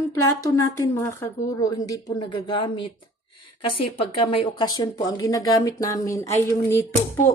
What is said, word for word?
Ang plato natin mga kaguro, hindi po nagagamit. Kasi pagka may okasyon po, ang ginagamit namin ay yung nito po.